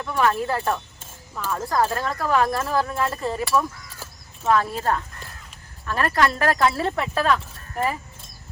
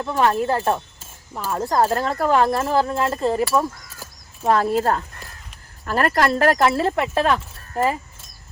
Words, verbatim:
അപ്പം വാങ്ങിയതാട്ടോ. മാള് സാധനങ്ങളൊക്കെ വാങ്ങാന്ന് പറഞ്ഞാണ്ട് കയറിയപ്പം വാങ്ങിയതാ. അങ്ങനെ കണ്ടതാ, കണ്ണിൽ പെട്ടതാ. ഏ